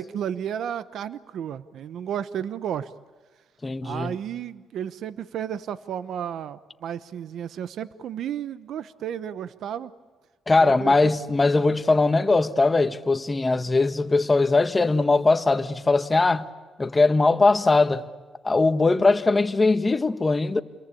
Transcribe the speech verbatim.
aquilo ali era carne crua. Ele não gosta, ele não gosta. Entendi. Aí ele sempre fez dessa forma mais cinzinha assim. Eu sempre comi e gostei, né? Gostava. Cara, mas, mas eu vou te falar um negócio, tá, velho? Tipo assim, às vezes o pessoal exagera no mal passado. A gente fala assim, ah, eu quero mal passada. O boi praticamente vem vivo, pô, ainda.